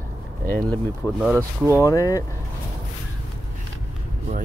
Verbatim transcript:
And let me put another screw on it.